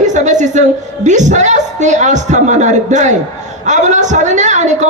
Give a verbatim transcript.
हिसाबै जों बिसायास ते आस्था मानार दाय आबला सालने आणि